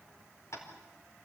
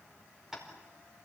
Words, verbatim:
(no speech)